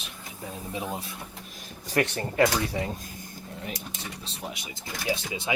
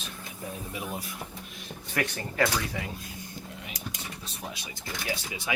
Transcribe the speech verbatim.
Been in the middle of fixing everything. All right, let's see if this flashlight's good. Yes, it is. I